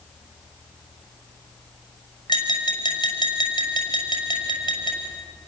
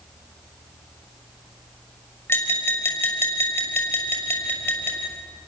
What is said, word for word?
(no speech)